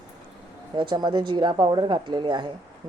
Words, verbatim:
याच्यामध्ये जिरा पावडर घातलेली आहे,